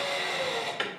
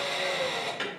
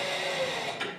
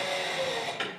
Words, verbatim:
(no speech)